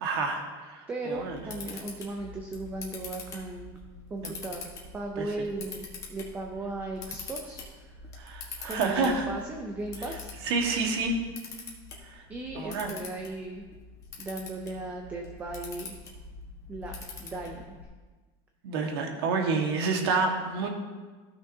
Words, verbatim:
Ajá, es Pero una también últimamente estoy jugando acá en en computador. Pago P C. el, le pago a Xbox con el Game Pass, el Game Pass, Sí, sí, sí. y estoy Órale. ahí dándole a Dead by la Dying. Deadline. Oye, ese está muy